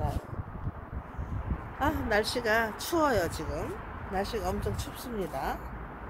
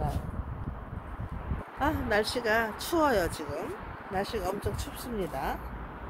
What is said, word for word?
아, 날씨가 추워요. 지금 날씨가 엄청 춥습니다.